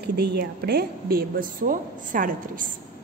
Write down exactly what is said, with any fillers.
લખી દઈએ આપણે બે બસો સાડત્રીસ।